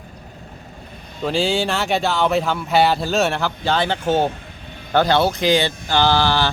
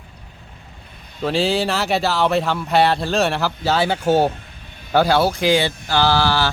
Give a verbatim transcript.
ตัวนี้นะแกจะเอาไปทำแพรเทรลเลอร์นะครับย้ายแมคโครแถวแถวเขตอ่า